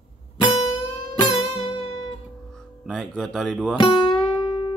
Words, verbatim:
naik ke tali dua,